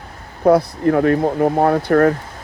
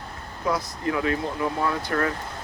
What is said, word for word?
plus, you know, doing more monitoring.